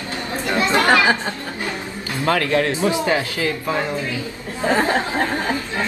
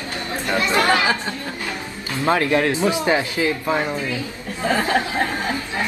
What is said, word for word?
Marty got his mustache shaved finally.